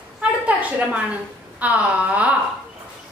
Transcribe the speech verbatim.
അടുത്ത അക്ഷരമാണ് ആ.